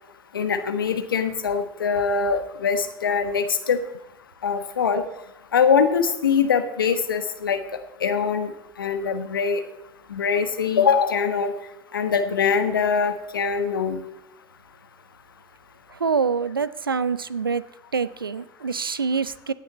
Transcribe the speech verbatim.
in American South uh, West uh, next uh, fall. I want to see the places like Eon and the Bra- Bracy Canyon and the Grand uh, Canyon. Oh, that sounds breathtaking. The sheer scale